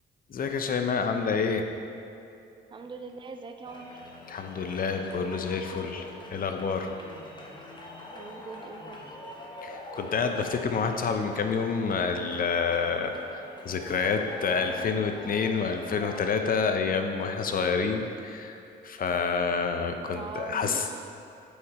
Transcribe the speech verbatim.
ازيك يا شيماء عاملة ايه؟ الحمد لله، ازيك يا عمر؟ الحمد لله كله زي الفل. ايه الأخبار؟ I'm good and good. كنت قاعد بفتكر مع واحد صاحبي من كام يوم ال- ذكريات ألفين واثنين و2003 أيام واحنا صغيرين. فكنت اه، حاسس.